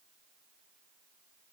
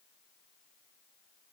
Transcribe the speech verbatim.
(no speech)